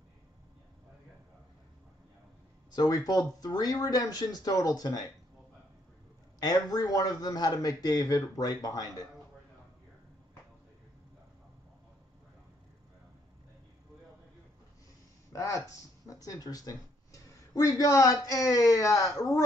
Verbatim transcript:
So we pulled three redemptions total tonight. Every one of them had a McDavid right behind it. That's that's interesting. We've got a uh,